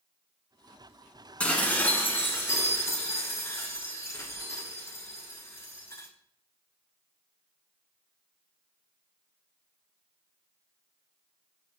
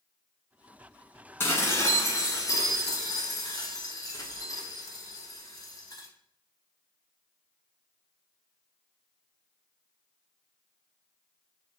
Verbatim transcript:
(no speech)